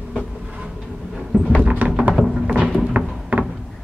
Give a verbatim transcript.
(no speech)